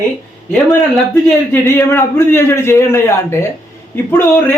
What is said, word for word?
ఏమైనా లబ్ధి చేసి ఏమైనా అభివృద్ధి చేసేది చేయండి అయ్యా అంటే ఇప్పుడు